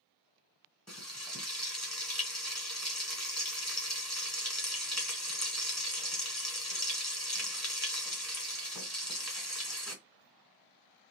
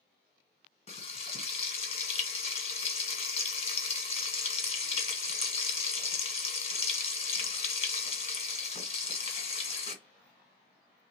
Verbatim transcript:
(no speech)